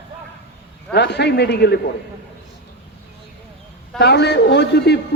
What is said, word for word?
রাজশাহী মেডিকেলে পড়ে, তাহলে ও যদি